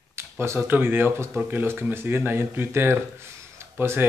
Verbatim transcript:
pues otro video, pues porque los que me siguen ahí en Twitter, pues